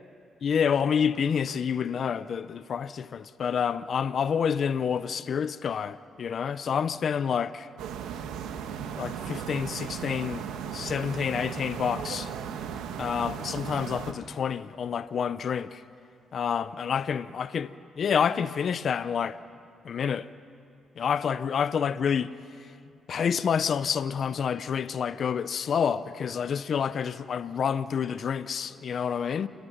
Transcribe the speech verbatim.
Yeah, well, I mean, you've been here, so you would know the, the price difference. But um, I'm I've always been more of a spirits guy, you know. So I'm spending like like fifteen, sixteen, seventeen, eighteen bucks, um, sometimes upwards of twenty on like one drink. Um, and I can I can yeah, I can finish that in like a minute. You know, I have to like I have to like really pace myself sometimes when I drink to like go a bit slower because I just feel like I just I run through the drinks, you know what I mean?